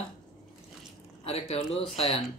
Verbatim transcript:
আরেকটা হলো সায়ান।